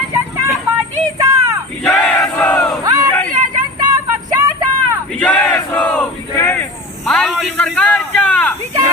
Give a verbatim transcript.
जनता पार्टीचा विजय असो, भारतीय जनता पक्षाचा विजय असो, विजय महायुती सरकारच्या